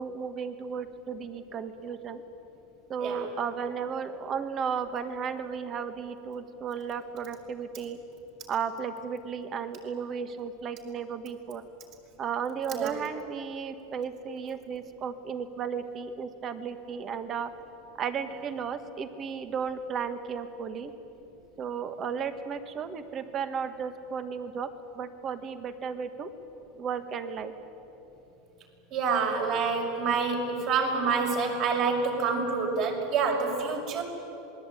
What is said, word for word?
moving towards to the conclusion. So, Yeah. uh, whenever on uh, one hand we have the tools to unlock productivity, uh, flexibility, and innovations like never before. Uh, on the other Yeah. hand, we face serious risk of inequality, instability, and uh, identity loss if we don't plan carefully. So, uh, let's make sure we prepare not just for new jobs but for the better way to work and life. Yeah, like my from myself, I like to conclude that yeah, the future